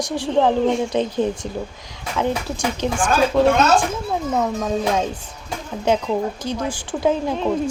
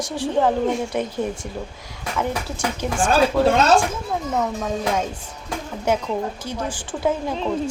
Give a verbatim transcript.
সে শুধু আলু ভাজাটাই খেয়েছিল আর একটু চিকেন স্টু করে দিয়েছিলাম আর নর্মাল রাইস। আর দেখো কি দুষ্টুটাই না করছে।